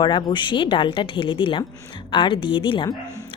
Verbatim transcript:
কড়া বসিয়ে ডালটা ঢেলে দিলাম আর দিয়ে দিলাম